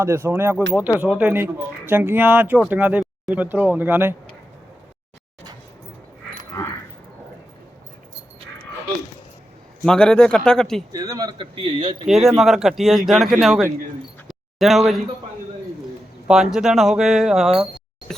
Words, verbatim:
ਦੇ ਸੋਹਣੇ ਆ, ਕੋਈ ਬਹੁਤੇ ਛੋਟੇ नहीं, चंगियां झोटियां दे मित्रों आउंदियां ने। मगर ये कट्टा कट्टी ਇਹਦੇ ਮਗਰ ਕੱਟੀ ਹੈ ਜੀ, ਇਹਦੇ ਮਗਰ ਕੱਟੀ ਹੈ। ਦਿਨ ਕਿੰਨੇ ਹੋ ਗਏ? ਦਿਨ ਹੋ ਗਏ ਜੀ पाँच दिन हो गए।